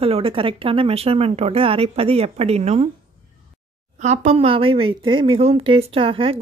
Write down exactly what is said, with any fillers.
களோட கரெக்டான மெஷர்மெண்ட்டோடு அரைப்பது எப்படின்னும் ஆப்பம் மாவை வைத்து மிகவும் டேஸ்டாக